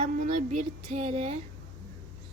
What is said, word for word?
Ben buna bir T L